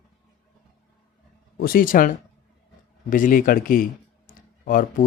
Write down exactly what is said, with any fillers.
उसी क्षण बिजली कड़की और पूरी